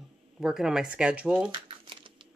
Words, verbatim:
working on my schedule.